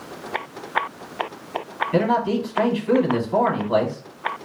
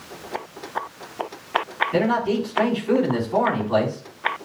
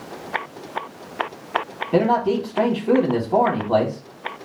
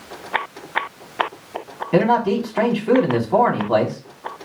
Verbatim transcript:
Better not to eat strange food in this foreigny place.